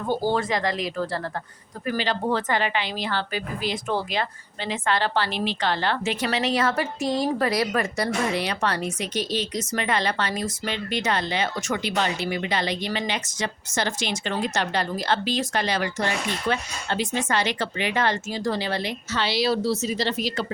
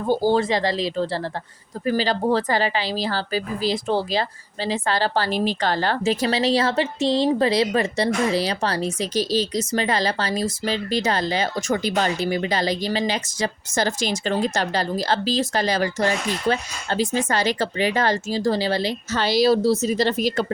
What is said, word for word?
वो और ज़्यादा लेट हो जाना था। तो फिर मेरा बहुत सारा टाइम यहाँ पे भी वेस्ट हो गया। मैंने सारा पानी निकाला। देखिए मैंने यहाँ पर तीन बड़े बर्तन भरे हैं पानी से, कि एक इसमें डाला पानी, उसमें भी डाला है और छोटी बाल्टी में भी डाला है। ये मैं नेक्स्ट जब सर्फ चेंज करूँगी तब डालूँगी। अब भी उसका लेवल थोड़ा ठीक हुआ है। अब इसमें सारे कपड़े डालती हूँ धोने वाले। हाय, और दूसरी तरफ ये कपड़े